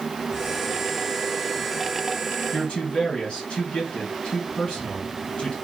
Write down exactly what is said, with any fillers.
You're too various, too gifted, too personal,